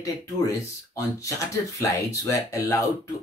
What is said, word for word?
tourists on chartered flights were allowed to